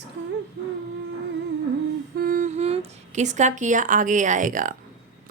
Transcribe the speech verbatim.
किसका किया आगे आएगा।